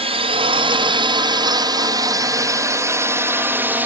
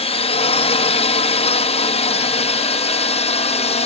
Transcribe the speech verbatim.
(no speech)